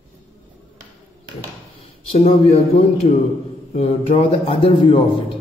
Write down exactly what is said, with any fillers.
So now we are going to uh, draw the other view of it.